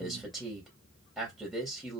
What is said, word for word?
his fatigue. After this, he